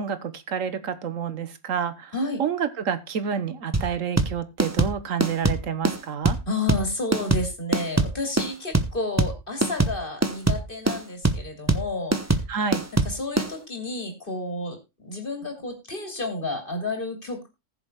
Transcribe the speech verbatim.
音楽聴かれるかと思うんですが、はい。音楽が気分に与える影響ってどう感じられてますか？ああ、そうですね。私結構朝が苦手なんですけれども、はい。なんかそういう時にこう、自分がこうテンションが上がる曲